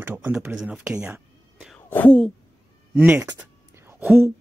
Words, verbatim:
on the president of Kenya. Who next? Who